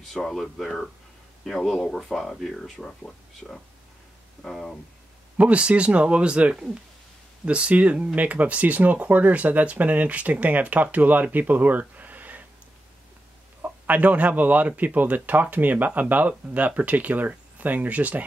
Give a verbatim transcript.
So I lived there, you know, a little over five years roughly. So, um, what was seasonal? What was the the se makeup of seasonal quarters? That that's been an interesting thing. I've talked to a lot of people who are. I don't have a lot of people that talk to me about about that particular thing. There's just a